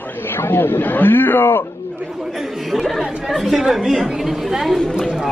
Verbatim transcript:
Yeah. You take that me. Are you gonna do that?